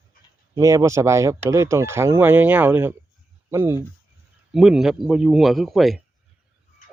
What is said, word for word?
แม่บ่สบายครับก็เลยต้องขังงัวยาวๆเลยครับมันมึนครับบ่อยู่หัวคือข้อย